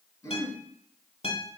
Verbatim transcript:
(no speech)